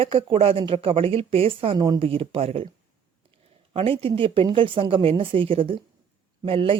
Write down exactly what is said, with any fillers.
இழக்கக்கூடாதென்ற கவலையில் பேசா நோன்பு இருப்பார்கள். அனைத்திந்திய பெண்கள் சங்கம் என்ன செய்கிறது? மெல்ல